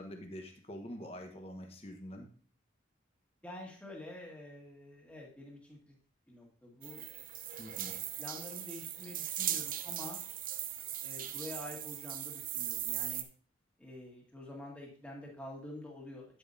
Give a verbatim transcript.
bir değişiklik oldu mu bu ait olama hissi yüzünden? Yani şöyle, eee, evet benim için kritik bir nokta bu. Hı hı. Planlarımı değiştirmeyi düşünmüyorum ama eee, buraya ait olacağımı da düşünmüyorum. Yani eee çoğu zaman da ikilemde kaldığım da oluyor